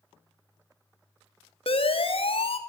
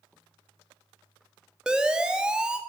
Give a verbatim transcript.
(no speech)